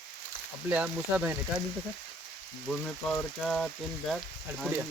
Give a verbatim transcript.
आपल्या मुसाभाईने काय दिलं सर भूमी पॉवरच्या तीन बॅग आणि